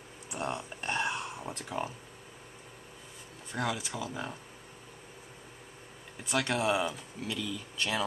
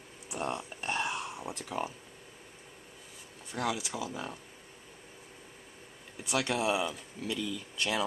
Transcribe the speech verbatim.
uh, what's it called? I forgot what it's called now. It's like a MIDI channel.